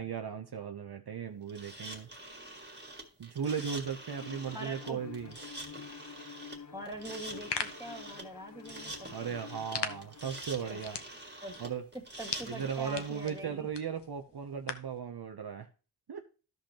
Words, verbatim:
आराम से हॉल में बैठेंगे, मूवी देखेंगे, झूले झूल सकते हैं अपनी मर्जी में, कोई भी हॉरर मूवी देख सकते हैं, डरा भी देंगे। अरे हाँ सबसे बढ़िया। और इधर हॉरर मूवी चल रही है और पॉपकॉर्न का डब्बा वहाँ में उड़ रहा है।